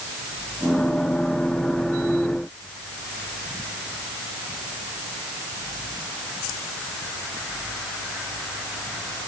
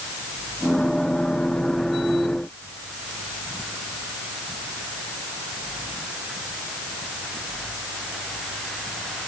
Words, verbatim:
(no speech)